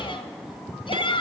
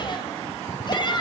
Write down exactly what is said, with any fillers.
(no speech)